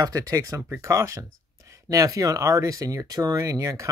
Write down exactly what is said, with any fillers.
have to take some precautions. Now, if you're an artist and you're touring and you're in